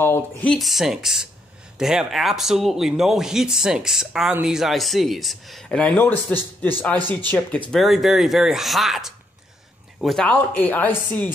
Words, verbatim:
called heat sinks. They have absolutely no heat sinks on these I Cs. And I noticed this, this I C chip gets very, very, very hot. Without a I C